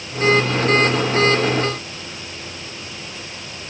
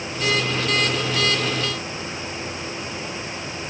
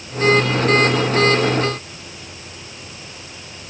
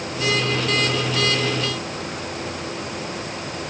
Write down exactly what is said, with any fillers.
(no speech)